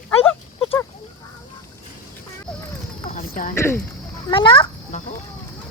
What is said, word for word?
Ay, picture. Manok? Bako.